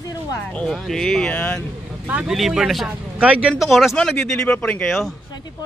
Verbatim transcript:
zero one. Okay, yan. I-deliver na siya. Kahit ganitong oras mo, nagdi-deliver pa rin kayo? twenty-four